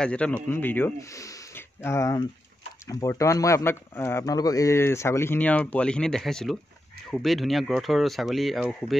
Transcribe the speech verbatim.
আজি এটা নতুন ভিডিও বৰ্তমান মই আপোনাক আপোনালোকক এই ছাগলীখিনি আৰু পোৱালিখিনি দেখাইছিলোঁ খুবেই ধুনীয়া গ্ৰথৰ ছাগলী আৰু খুবেই